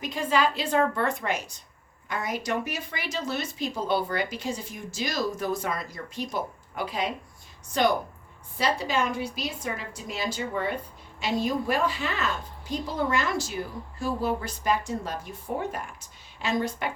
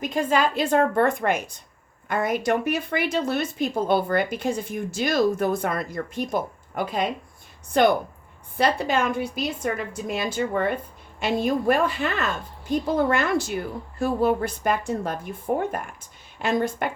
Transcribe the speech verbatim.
because that is our birthright. All right? Don't be afraid to lose people over it, because if you do, those aren't your people. Okay? So, set the boundaries, be assertive, demand your worth, and you will have people around you who will respect and love you for that. And respect